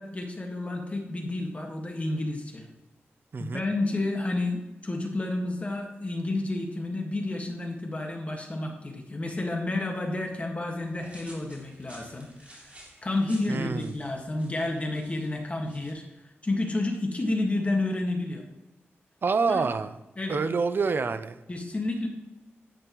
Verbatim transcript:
geçerli olan tek bir dil var, o da İngilizce. Hı hı. Bence hani çocuklarımıza İngilizce eğitimine bir yaşından itibaren başlamak gerekiyor. Mesela merhaba derken bazen de hello demek lazım. Come here hmm. demek lazım. Gel demek yerine come here. Çünkü çocuk iki dili birden öğrenebiliyor. Aa, evet. Öyle oluyor yani. Kesinlikle.